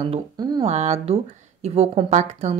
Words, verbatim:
um lado e vou compactando